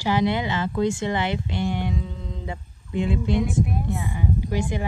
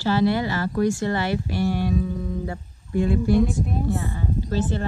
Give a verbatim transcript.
channel, uh, Crazy Life in the Philippines. Philippines. Yeah, Crazy Life.